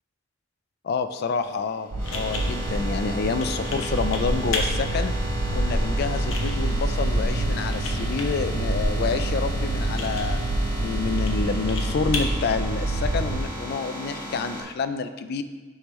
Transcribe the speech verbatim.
آه بصراحة آه، آه جدًا، يعني أيام السحور في رمضان جوّه السكن، كنا بنجهّز البيض والبصل وعيش من على السرير ن وعيش يا ربي من على من ال من الفرن بتاع ال السكن ون ونقعد نحكي عن أحلامنا الكبيرة.